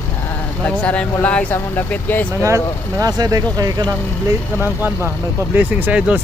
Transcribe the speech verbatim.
Tagsaran mo lang sa mong dapit guys. Nangasay ko kay kanang kanang kwan ba, nagpa-blessing sa idol